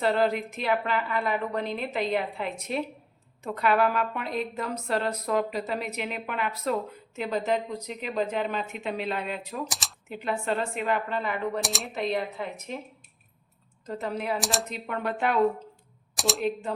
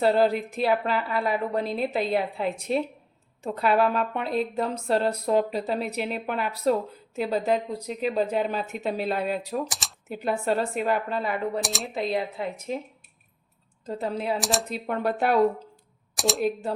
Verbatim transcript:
સરળ રીતથી આપણા આ લાડુ બનીને તૈયાર થાય છે। તો ખાવામાં પણ એકદમ સરસ સોફ્ટ, તમે જેને પણ આપશો તે બધા જ પૂછશે કે બજારમાંથી તમે લાવ્યા છો, તેટલા સરસ એવા આપણા લાડુ બનીને તૈયાર થાય છે। તો તમને અંદરથી પણ બતાવું તો એકદમ